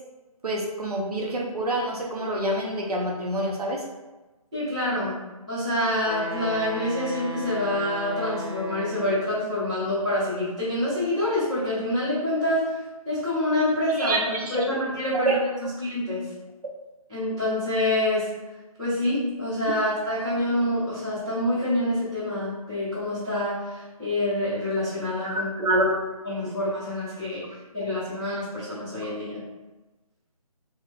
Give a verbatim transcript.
pues, como virgen pura, no sé cómo lo llamen, de que al matrimonio, ¿sabes? Sí, claro. O sea, la iglesia siempre se va a transformar y se va a ir transformando para seguir teniendo seguidores, porque al final de cuentas es como una empresa, una empresa no quiere perder a sus clientes. Entonces, pues sí, o sea, está cañón, o sea, está muy cañón ese tema de cómo está eh, re- relacionada con, con las formas en las que se relacionan las personas hoy en día.